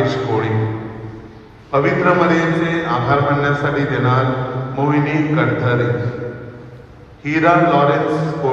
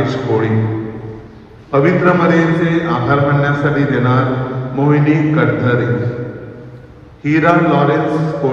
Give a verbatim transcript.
पवित्र मरियेचे आभार मानण्यासाठी देणार मोहिनी कडधरे, हिरा लॉरेन्स